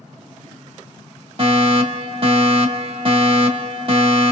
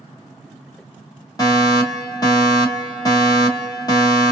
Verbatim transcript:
(no speech)